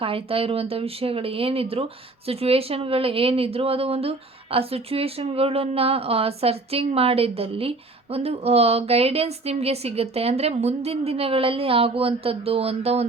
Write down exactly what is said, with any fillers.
ಕಾಯ್ತಾ ಇರುವಂಥ ವಿಷಯಗಳು ಏನಿದ್ರು, ಸಿಚುವೇಶನ್ಗಳು ಏನಿದ್ರು ಅದು ಒಂದು ಆ ಸಿಚುವೇಶನ್ಗಳನ್ನು ಸರ್ಚಿಂಗ್ ಮಾಡಿದ್ದಲ್ಲಿ ಒಂದು ಗೈಡೆನ್ಸ್ ನಿಮಗೆ ಸಿಗುತ್ತೆ. ಅಂದರೆ ಮುಂದಿನ ದಿನಗಳಲ್ಲಿ ಆಗುವಂಥದ್ದು ಅಂತ ಒಂದು